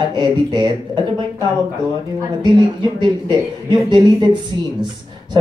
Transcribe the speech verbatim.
unedited, ano ba yung tawag doon? Yung, deli yung, del yung deleted scenes.